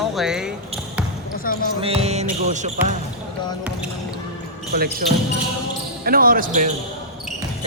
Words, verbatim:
Okay. Kasama may negosyo pa. Nagkaano kami ng collection. Anong oras ba yun?